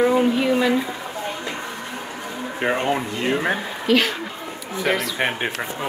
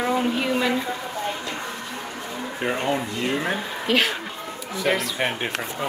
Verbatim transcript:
Your own human. Your own human? Yeah. Selling ten different.